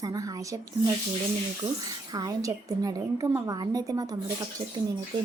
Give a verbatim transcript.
తన హాయ్ చెప్తున్నాడు చూడండి, మీకు హాయ్ అని చెప్తున్నాడు. ఇంకా మా వాడినైతే మా తమ్ముడికి అప్పు చెప్పి నేనైతే